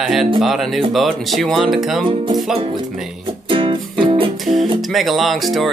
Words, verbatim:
I had bought a new boat and she wanted to come float with me. To make a long story